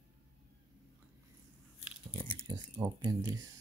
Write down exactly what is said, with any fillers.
So just open this.